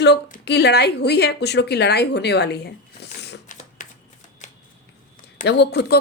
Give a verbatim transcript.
लोग की लड़ाई हुई है, कुछ लोग की लड़ाई होने वाली है। जब वो खुद को